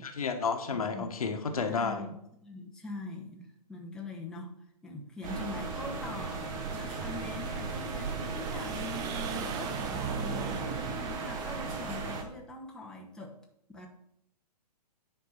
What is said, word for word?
เครียดเนาะใช่ไหมโอเคเข้าใจใช่ได้ใช่มันก็เลยเนาะอย่างเขียนจดหมายโต้ตอบคอมเมนต์อะไรทุกอย่างมีก็เลยส่วนใหญ่ก็จะต้องคอยจดบัน